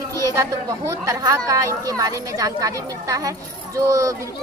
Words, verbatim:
कीजिएगा तो बहुत तरह का इनके बारे में जानकारी मिलता है जो